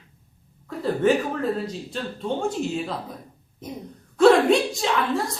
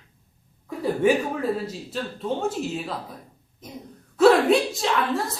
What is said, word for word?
그런데 왜 겁을 내는지 저는 도무지 이해가 안 가요. 그걸 믿지 않는 사람